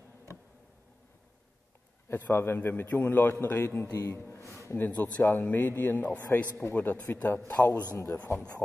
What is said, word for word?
Etwa wenn wir mit jungen Leuten reden, die in den sozialen Medien, auf Facebook oder Twitter Tausende von